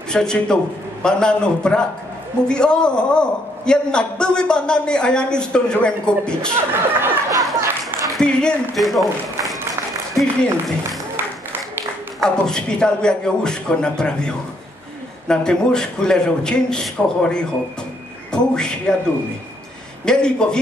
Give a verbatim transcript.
Przeczytał bananów brak. Mówi, o, o, jednak były banany, a ja nie zdążyłem kupić. Piźnięty, no, piźnięty. A po szpitalu jak ja łóżko naprawił. Na tym łóżku leżał ciężko chory chłop, półświadomy. Mieli go